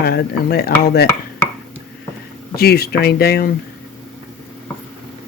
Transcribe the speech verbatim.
and let all that juice drain down.